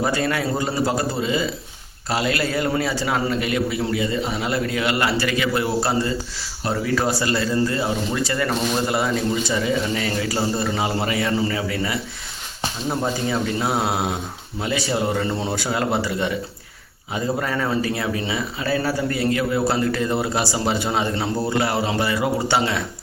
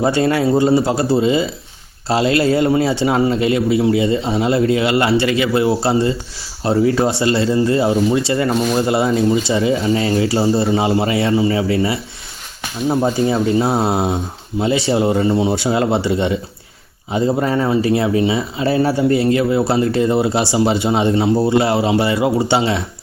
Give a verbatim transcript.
பார்த்திங்கன்னா எங்கள் ஊர்லேருந்து பக்கத்தூர் காலையில் ஏழு மணி ஆச்சுன்னா அண்ணனை கையிலே பிடிக்க முடியாது. அதனால் விடிய காலையில் அஞ்சரைக்கே போய் உட்காந்து அவர் வீட்டு வாசலில் இருந்து அவர் முடித்ததே நம்ம முகத்தில் தான் இன்றைக்கி முடித்தார். அண்ணன் எங்கள் வீட்டில் வந்து ஒரு நாலு மரம் ஏறணும்னே அப்படின்னு. அண்ணன் பார்த்திங்க அப்படின்னா மலேசியாவில் ஒரு ரெண்டு மூணு வருஷம் வேலை பார்த்துருக்காரு. அதுக்கப்புறம் ஏன்னா வந்துட்டிங்க அப்படின்னு, அட என்ன தம்பி எங்கேயோ போய் உட்காந்துக்கிட்டு ஏதோ ஒரு காசு சம்பாரிச்சோன்னு அதுக்கு நம்ம ஊரில் ஒரு ஐம்பதாயிரரூவா கொடுத்தாங்க,